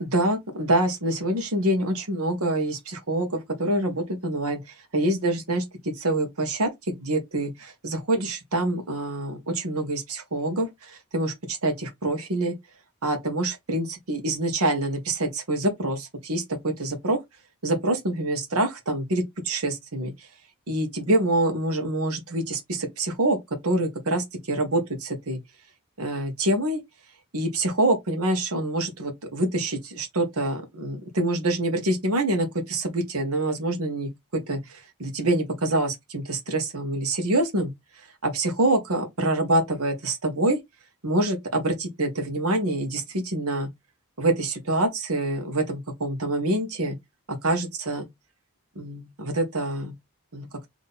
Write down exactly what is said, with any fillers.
Да, да, с на сегодняшний день очень много есть психологов, которые работают онлайн. А есть даже, знаешь, такие целые площадки, где ты заходишь, и там, а, очень много есть психологов. Ты можешь почитать их профили, а ты можешь, в принципе, изначально написать свой запрос. Вот есть такой-то запрос, запрос, например, страх там перед путешествиями. И тебе мо мож может выйти список психологов, которые как раз таки работают с этой, э, темой. И психолог, понимаешь, он может вот вытащить что-то, м, ты можешь даже не обратить внимания на какое-то событие, оно, возможно, не какое-то для тебя не показалось каким-то стрессовым или серьезным, а психолог, а, прорабатывая это с тобой, может обратить на это внимание и действительно в этой ситуации, в этом каком-то моменте окажется, м, вот это, ну, как